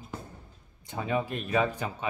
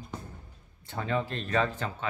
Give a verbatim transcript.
저녁에 일하기 전까지